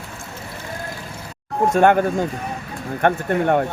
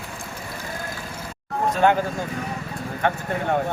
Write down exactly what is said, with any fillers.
पुढचं लागतच नव्हतं, खालचं कमी लावायचं.